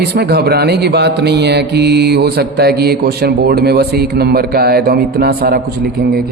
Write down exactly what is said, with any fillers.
इसमें घबराने की बात नहीं है कि हो सकता है कि ये क्वेश्चन बोर्ड में बस एक नंबर का है तो हम इतना सारा कुछ लिखेंगे।